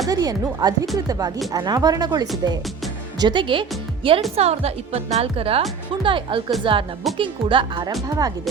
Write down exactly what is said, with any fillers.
ನರ್ಸರಿಯನ್ನು ಅಧಿಕೃತವಾಗಿ ಅನಾವರಣಗೊಳಿಸಿದೆ. ಜೊತೆಗೆ ಎರಡ್ ಸಾವಿರದ ಇಪ್ಪತ್ನಾಲ್ಕರ ಹುಂಡೈ ಅಲ್ಕಜಾರ್ನ ಬುಕಿಂಗ್ ಕೂಡ ಆರಂಭವಾಗಿದೆ.